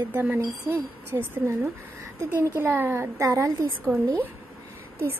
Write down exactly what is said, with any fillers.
చేద్దామనేసి చేస్తున్నాను. దీనికి ఇలా దారాలు తీసుకోండి. తీసు